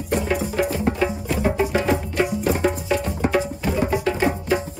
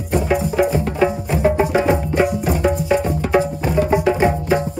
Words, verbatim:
(no speech)